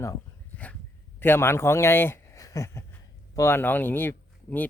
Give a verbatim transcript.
น้องเถื่อหมานของไงเพราะว่าน้องนี่มีมี